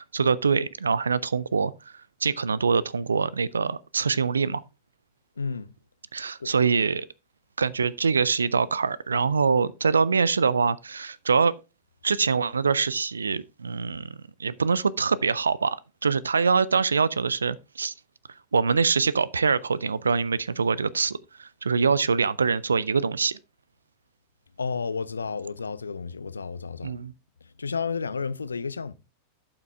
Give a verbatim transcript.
做的对，然后还能通过尽可能多的通过那个测试用力嘛。嗯，所以感觉这个是一道坎儿。然后再到面试的话，主要之前我那段实习，嗯，也不能说特别好吧，就是他要当时要求的是，我们那实习搞 pair coding，我不知道你有没有听说过这个词，就是要求两个人做一个东西。哦，我知道，我知道这个东西，我知道，我知道，我知道，嗯，就相当于两个人负责一个项目。